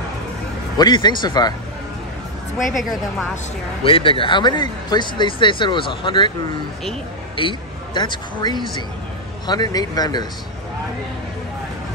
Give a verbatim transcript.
What do you think so far? It's way bigger than last year. Way bigger. How many places they, they said it was one hundred eight? Eight? That's crazy. one hundred eight vendors.